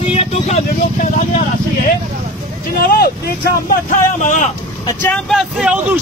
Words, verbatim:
Ni tu kan ni lo kan la ni la si ye. Jina lo ni cha mat tha ya ma la. A jam ba se yaw tu